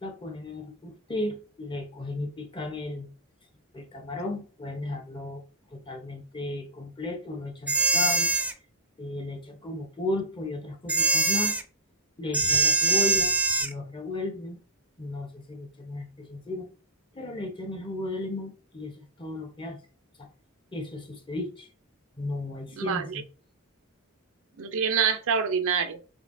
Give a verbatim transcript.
la ponen en el curtir, le cogen y pican el, el camarón, pueden dejarlo totalmente completo, lo echan picado, eh, le echan como pulpo y otras cositas más, le echan la cebolla, lo revuelven, no sé si le echan una especie encima, pero le echan el jugo de limón y eso es todo lo que hace. O sea, eso es su ceviche, no hay ciencia. Vale. No tiene nada extraordinario.